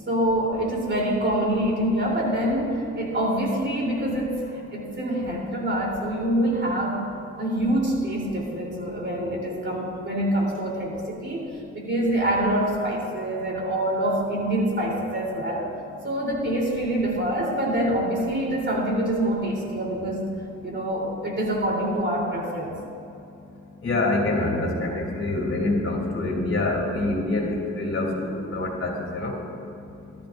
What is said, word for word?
So it is very commonly eaten here, but then it obviously, because it's it's in Hyderabad, so you will have a huge taste difference when it is come when it comes to authenticity, because they add a lot of spices and all of Indian spices as well. So the taste really differs, but then obviously it is something which is more tastier because you know it is according to our preference. Yeah, I can understand. Actually, when it comes to India, we Indian we love to put our touches, you know.